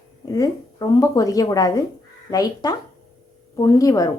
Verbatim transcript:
இது ரொம்ப கொதிக்கக்கூடாது, லைட்டாக பொங்கி வரும்.